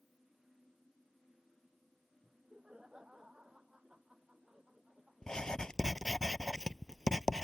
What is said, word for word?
(no speech)